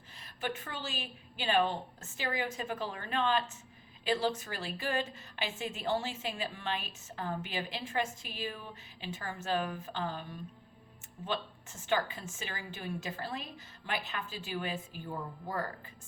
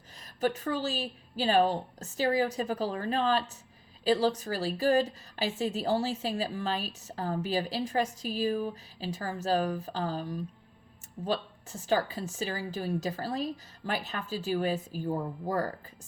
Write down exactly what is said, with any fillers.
But truly, you know, stereotypical or not, it looks really good. I'd say the only thing that might um, be of interest to you in terms of um, what to start considering doing differently might have to do with your work.